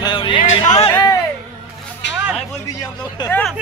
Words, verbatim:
भाई बोल दीजिए आप लोग।